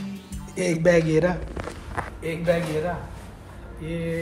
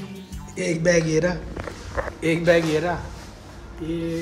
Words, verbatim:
एक बैग ये रहा, एक बैग ये रहा, ये